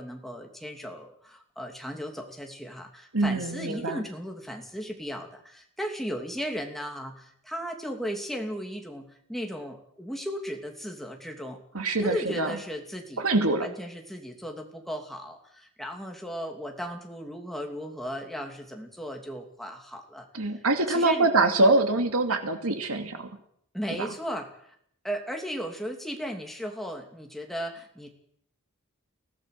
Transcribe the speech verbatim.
能够牵手呃长久走下去哈。反嗯，思一定明白。程度的反思是必要的，但是有一些人呢哈，他就会陷入一种那种无休止的自责之中，啊，是的他就觉得是的，是自己困住了。完全是自己做的不够好，然后说我当初如何如何，要是怎么做就还好了。对，而且他们会其实把所有的东西都揽到自己身上了，对吧？没错儿，呃，而且有时候即便你事后你觉得你